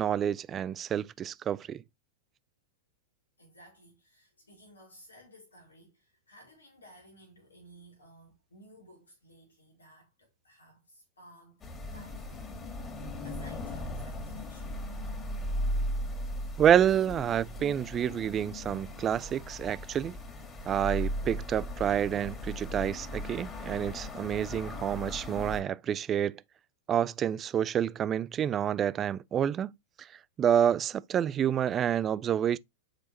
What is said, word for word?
knowledge and self discovery. Exactly. Speaking of self discovery, have you been diving into any uh, new books lately that have sparked that feeling, aside from science fiction? Well, I've been rereading some classics actually. I picked up Pride and Prejudice again, and it's amazing how much more I appreciate Austen's social commentary now that I am older. The subtle humor and observation